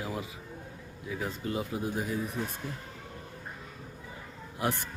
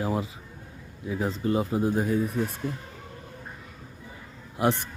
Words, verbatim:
আমার যে গাছগুলো আপনাদের দেখাই দিয়েছি আজকে আজ